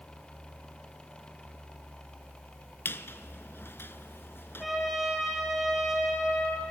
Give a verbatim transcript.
(no speech)